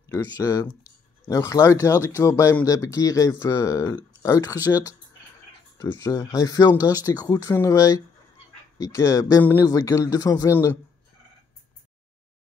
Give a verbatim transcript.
Dus, uh, nou, geluid had ik er wel bij, maar dat heb ik hier even uh, uitgezet. Dus uh, hij filmt hartstikke goed, vinden wij. Ik uh, ben benieuwd wat jullie ervan vinden.